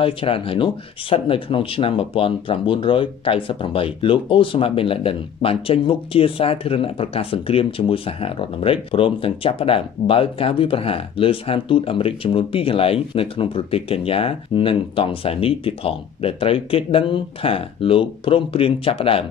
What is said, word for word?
ហើយច្រើនហើយនោះស្ថិតនៅក្នុងឆ្នាំmột nghìn chín trăm chín mươi támលោកអូសាម៉ាប៊ីនឡាដិនបានចេញមុខជាសាធារណប្រកាសសង្គ្រាមជាមួយសហរដ្ឋអាមេរិកព្រមទាំងចាប់ផ្ដើមបើកការវាយប្រហារលើស្ថានទូតអាមេរិកចំនួនពីរកន្លែងនៅក្នុងប្រទេសកេនយ៉ានិងតង់សានីទៀតផងដែលត្រូវគេដឹងថាលោកព្រមព្រៀងចាប់ផ្ដើម